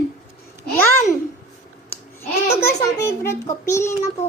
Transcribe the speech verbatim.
Yan! Ito guys ang favorite ko. Pili na po